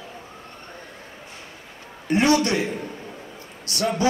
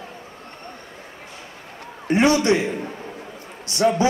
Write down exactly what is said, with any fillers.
Люди забули.